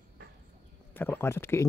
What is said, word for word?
Các bạn quan sát kỹ